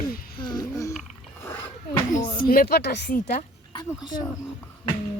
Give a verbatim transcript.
Me patacita. Ah, porque yo.